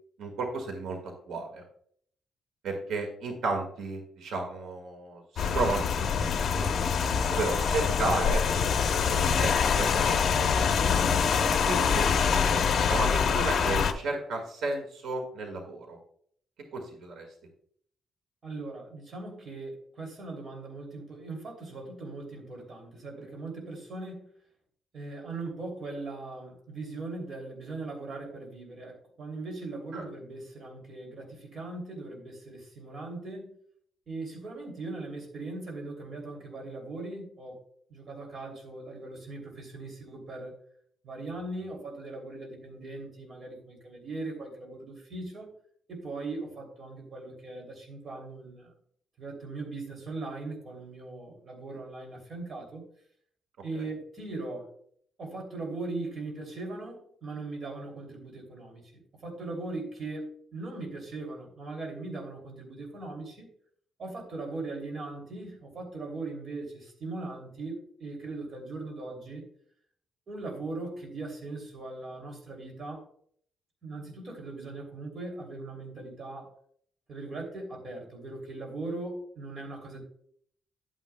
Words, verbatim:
un qualcosa di molto attuale, perché in tanti, diciamo, si trovano ovvero cercare che cerca senso nel lavoro. Che consiglio daresti? Allora, diciamo che questa è una domanda molto impo è un fatto soprattutto molto importante, sai, perché molte persone, ehm, hanno un po' quella visione del: "Bisogna lavorare per vivere", ecco, quando invece il lavoro Certo, dovrebbe essere anche gratificante, dovrebbe essere stimolante e sicuramente io nella mia esperienza, avendo cambiato anche vari lavori, ho giocato a calcio a livello semiprofessionistico per vari anni, ho fatto dei lavori da dipendenti, magari come il cameriere, qualche lavoro d'ufficio e poi ho fatto anche quello che è da cinque anni un tra virgolette, "un mio business online" con un mio lavoro online affiancato. okay, E ti dirò, ho fatto lavori che mi piacevano, ma non mi davano contributi economici. Ho fatto lavori che non mi piacevano, ma magari mi davano contributi economici. Ho fatto lavori alienanti, ho fatto lavori invece stimolanti e credo che al giorno d'oggi un lavoro che dia senso alla nostra vita, innanzitutto credo bisogna comunque avere una mentalità, tra virgolette, "aperta", ovvero che il lavoro non è una cosa